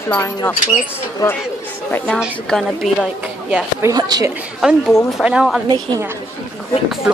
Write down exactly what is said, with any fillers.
flying upwards, but right now it's gonna be like, yeah, pretty much it. I'm in Bournemouth right now. I'm making a quick vlog.